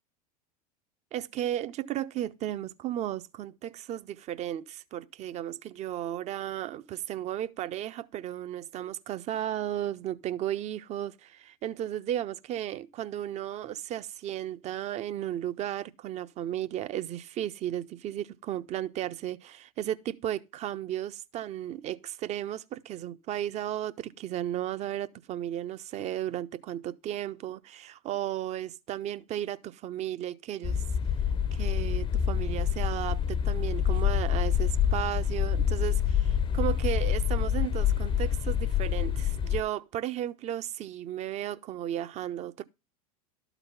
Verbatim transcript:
Es que yo creo que tenemos como dos contextos diferentes, porque digamos que yo ahora pues tengo a mi pareja, pero no estamos casados, no tengo hijos. Entonces digamos que cuando uno se asienta en un lugar con la familia es difícil, es difícil como plantearse ese tipo de cambios tan extremos porque es un país a otro y quizás no vas a ver a tu familia, no sé, durante cuánto tiempo. O es también pedir a tu familia y que ellos, que tu familia se adapte también como a, a ese espacio. Entonces, como que estamos en dos contextos diferentes. Yo, por ejemplo, sí me veo como viajando a otro